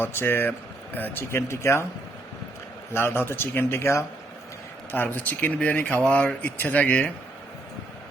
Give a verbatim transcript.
হচ্ছে চিকেন টিকা, লালটা হচ্ছে চিকেন টিকা। তারপর চিকেন বিরিয়ানি খাওয়ার ইচ্ছা জাগে,